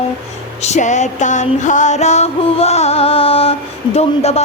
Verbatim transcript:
शैतान हारा हुआ, दुम दबा